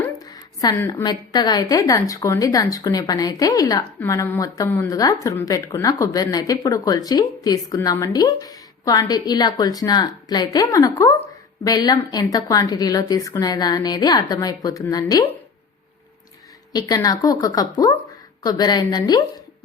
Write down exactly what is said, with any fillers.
Sun మెత్తగా అయితే దంచుకోండి. దంచుకునే పని అయితే ఇలా మనం మొత్తం ముందుగా తురిమి పెట్టుకున్న కొబ్బరిని అయితే ఇప్పుడు కొలిచి తీసుకుందామండి. క్వాంటిటీ ఇలా కొలిచినట్లయితే మనకు బెల్లం ఎంత క్వాంటిటీలో తీసుకునేదా అనేది అర్థమైపోతుందండి. ఇక్కడ నాకు ఒక కప్పు కొబ్బరి అయిందండి.